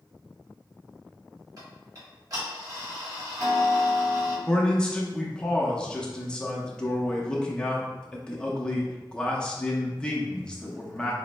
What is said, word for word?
For an instant, we pause just inside the doorway, looking out at the ugly, glassed-in things that were mapped